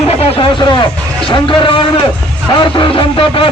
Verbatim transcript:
సంవత్సరం శంకరరావును భారతీయ జనతా పార్టీ